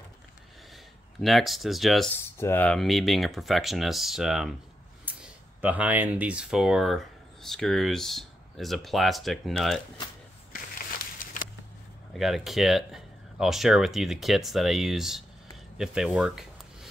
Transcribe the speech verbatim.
Next is just uh, me being a perfectionist. Um, behind these four screws is a plastic nut. I got a kit. I'll share with you the kits that I use if they work.